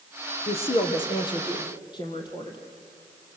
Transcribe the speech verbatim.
"Lucille has answered you," Jim retorted.